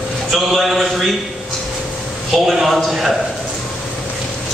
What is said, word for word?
Fill in blank number three, holding on to heaven.